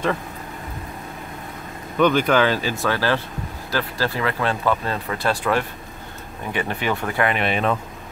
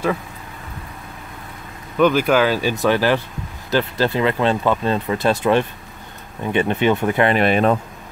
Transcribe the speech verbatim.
Lovely car inside and out. Def definitely recommend popping in for a test drive and getting a feel for the car anyway, you know.